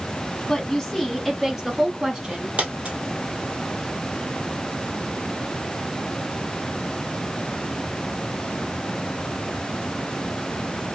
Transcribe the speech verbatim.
But you see, it begs the whole question,